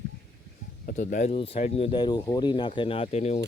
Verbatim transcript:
આ તો દારૂ સાઈડનો દારૂ હોરી નાખે ને આ તેને હું